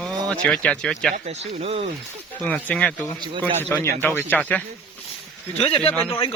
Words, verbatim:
Ô, chưa chả chưa chả. Tôi là xin ngay tôi, tôi chỉ tôi nhận đâu về chả thế.